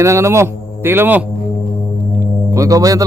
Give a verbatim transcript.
Yan ang ano mo, tila mo. Kung ikaw ba yan talaga.